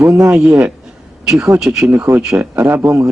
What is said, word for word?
Вона є, чи хоче, чи не хоче, рабом